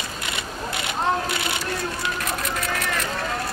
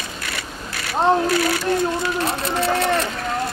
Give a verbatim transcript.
아 우리 우리 오늘도 이쁘네.